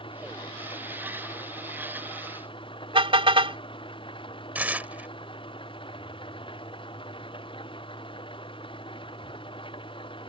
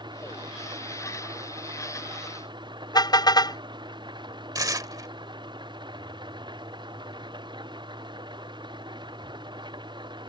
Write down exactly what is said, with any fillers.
(no speech)